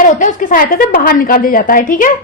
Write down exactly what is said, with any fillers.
होते हैं उसकी सहायता से बाहर निकाल दिया जाता है। ठीक है।